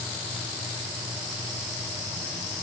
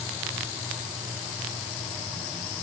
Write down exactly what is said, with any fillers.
(no speech)